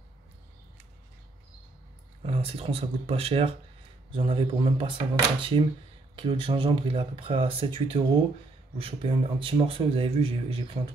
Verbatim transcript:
Alors, un citron, ça coûte pas cher. Vous en avez pour même pas cinquante centimes. Le kilo de gingembre, il est à peu près à sept huit euros. Vous chopez un, un petit morceau, vous avez vu, j'ai pris un tout